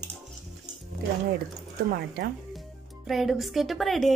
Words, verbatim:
ഇതങ്ങ് എടുത്ത് മാറ്റാം. ബ്രെഡ് ബിസ്ക്കറ്റ് ഇപ്പോൾ റെഡി